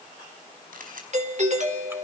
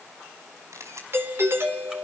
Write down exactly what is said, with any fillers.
(no speech)